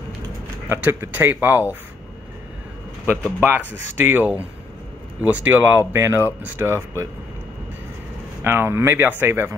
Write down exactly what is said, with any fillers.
I took the tape off, but the box is still, it was still all bent up and stuff, but I don't know, maybe I'll save that for